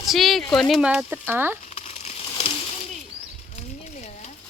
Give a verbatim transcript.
వచ్చి కొన్ని మాత్రం